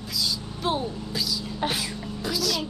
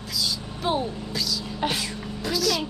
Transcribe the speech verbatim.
Boom. Okay.